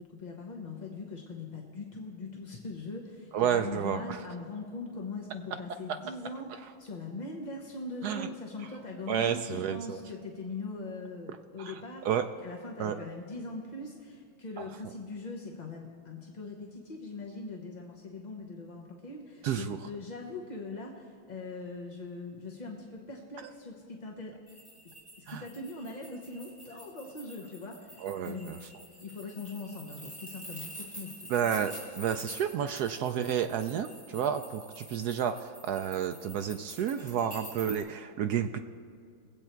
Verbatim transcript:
te couper la parole, mais en fait, vu que je connais pas du tout, du tout ce jeu, j'ai Ouais, je du vois. mal à me rendre compte comment est-ce qu'on peut passer dix ans sur la même version de jeu, sachant que toi, tu as Ouais, grandi, c'est tu vrai, c'est penses vrai. que tu étais minot euh, au départ, Ouais, et qu'à la fin, tu avais ouais. quand même dix ans de plus, que À le fond. principe du jeu, c'est quand même un petit peu répétitif, j'imagine, de désamorcer des bombes et de devoir en planquer une. Donc, Toujours. euh, j'avoue que là, euh, je, je suis un petit peu perplexe sur ce qui t'inté- ce qui t'a tenu en haleine aussi longtemps dans ce jeu, tu vois. Ouais, à Euh, fond. il faudrait qu'on joue ensemble un jour, tout simplement. Il faut que tu m'expliques. Bah, bah c'est sûr, moi je, je t'enverrai un lien, tu vois, pour que tu puisses déjà euh, te baser dessus, voir un peu les, le gameplay